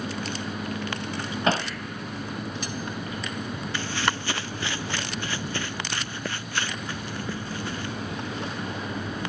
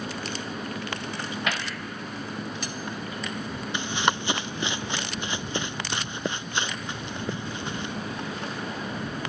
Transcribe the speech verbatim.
(no speech)